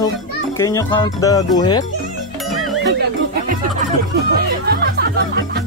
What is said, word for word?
Can you count the guhit?